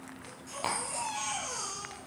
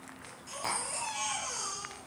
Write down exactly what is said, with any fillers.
(no speech)